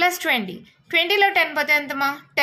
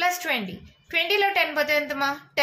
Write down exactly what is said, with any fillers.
plus twenty ట్వంటీలో ten పోతే ఎంతమా